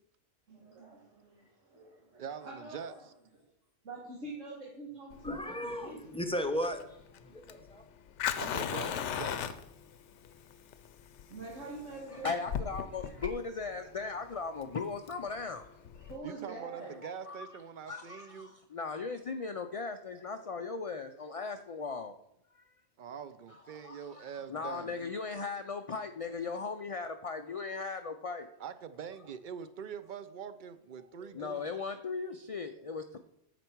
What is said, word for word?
Y'all on the jets. Like, does he know that he's home to? You say what? Like, how you make Hey, I could almost blew his ass down. I could almost blew his stomach down. You talking about at the gas station when I seen you? Nah, you ain't see me in no gas station. I saw your ass on Aspinwall. Oh, I was gonna fin your ass Nah, down. Nigga, you ain't had no pipe, nigga. Your homie had a pipe. You ain't had no pipe. I could bang it. It was three of us walking with three. No, it wasn't three of shit. It was... Th-